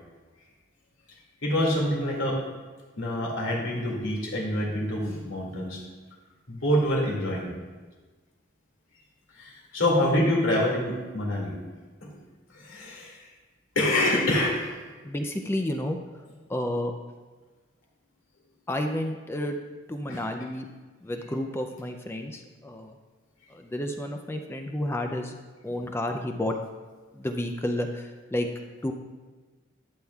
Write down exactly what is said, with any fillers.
It was something like a uh, I had been to beach and you had been to mountains. Both were enjoying. So how did you travel into Manali? Basically, you know, uh, I went uh, to Manali with group of my friends. Uh, uh, there is one of my friend who had his own car. He bought the vehicle uh, like two